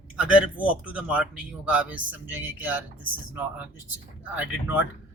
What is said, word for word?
अगर वो up to the mark नहीं होगा, आप इस समझेंगे कि यार this is not, I did not